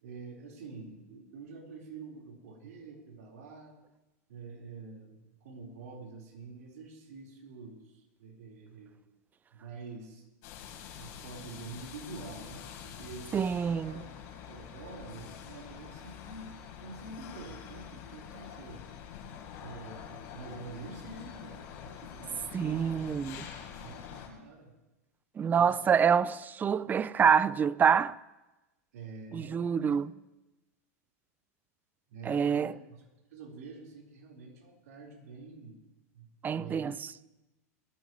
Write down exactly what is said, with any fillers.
É, assim, eu já prefiro correr, pedalar, é, é, como hobbies, assim, exercícios é, é, é, mais de forma individual, porque Sim. é, hobbies são coisas que você escolhe, né? Que tem prazer. É, mas é um exercício, cara. Sim. Sabe? Nossa, é um super cardio, tá? É, Juro. né, com, É, com certeza eu vejo assim que realmente é um cardio bem, é bem, intenso.